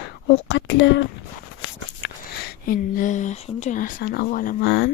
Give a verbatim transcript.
ovqatlar. Endi shuncha narsani avvalaman